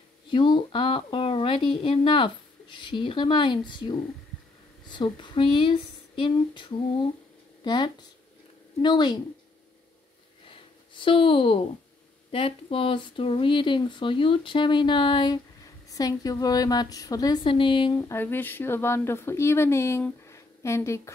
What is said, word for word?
You are already enough, she reminds you. So breathe into that knowing. So, that was the reading for you, Gemini. Thank you very much for listening. I wish you a wonderful evening and a